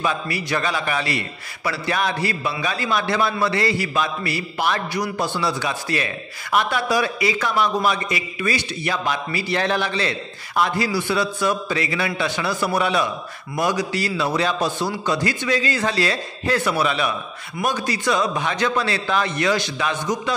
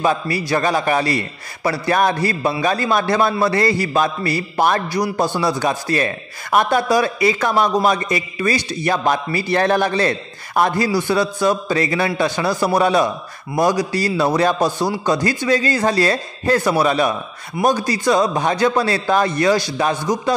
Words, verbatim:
बातमी जगाला कळाली, पण त्याआधी बंगाली माध्यमांमध्ये ही बातमी पाच जून पासूनच गाजतीये। आता तर एका मागोमाग एक ट्विस्ट या बातमीत यायला लागलेत। आधी नुसरतचं प्रेग्नंट असणं समोर आलं, मग ती नवऱ्यापासून कधीच वेगळी झालीये हे समोर आलं, मग तिचं भाजप नेता यश दासगुप्ता